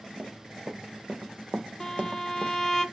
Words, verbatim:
(no speech)